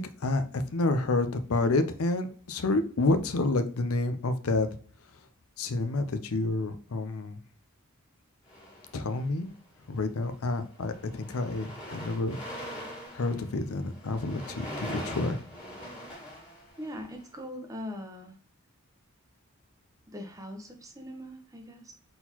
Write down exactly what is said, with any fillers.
I, I've never heard about it. And sorry, what's uh, like the name of that cinema that you're um telling me right now? Uh, I, I think I, I never heard of it, and I would like to give it a try. Yeah, it's called uh, The House of Cinema, I guess.